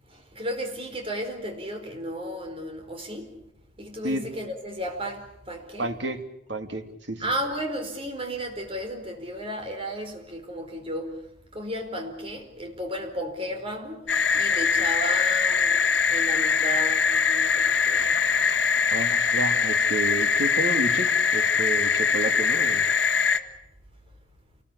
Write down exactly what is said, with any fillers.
Creo que sí, que tú habías entendido que no, no, no, o sí, y que tú dijiste que Sí, allá se decía pan, ¿pan qué? panqué, panqué, sí, sí. Ah, bueno, sí, imagínate, tú habías entendido, era, era eso, que como que yo cogía el panqué, el, po- bueno, el ponqué de ramo, y le echaba en la mitad, ay, no me acuerdo qué era. Ah, ya, este, ¿qué como leche? Este, chocolate, ¿no?